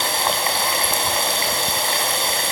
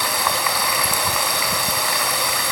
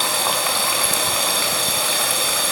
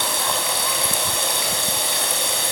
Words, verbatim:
(no speech)